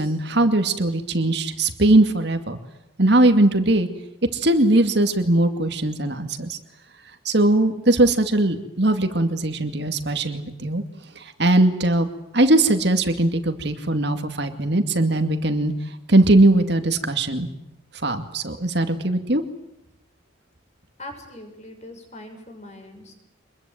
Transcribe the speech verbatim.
and how their story changed Spain forever, and how even today it still leaves us with more questions than answers. So, this was such a lovely conversation, dear, especially with you. And uh, I just suggest we can take a break for now for five minutes and then we can continue with our discussion. Fab. So, is that okay with you? Absolutely, it is fine from my end.